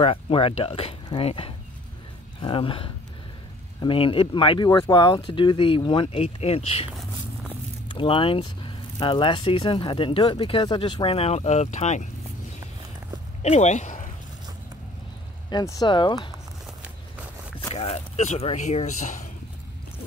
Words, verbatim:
where I, where I dug, right? Um, I mean, it might be worthwhile to do the one eighth inch lines. Uh, last season, I didn't do it because I just ran out of time. Anyway, and so it's got this one right here is